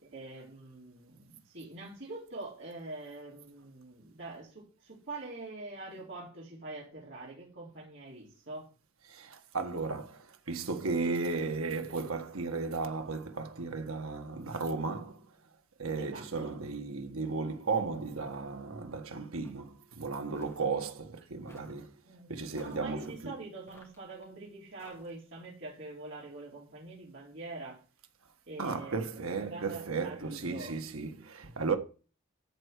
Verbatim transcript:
Ehm, sì, innanzitutto ehm, da- su, su quale aeroporto ci fai atterrare? Che compagnia hai visto? Allora, visto che puoi partire da, potete partire da, da Roma, eh, ci sono Esatto. dei, dei voli comodi da, da Ciampino, volando low cost, perché magari Mm. invece se No, ma andiamo io su di più... solito sono stata con British Airways, a me piace volare con le compagnie di bandiera Ah, e sono perfetto, grande perfetto, sì, sì, abbonamento. sì. Allora,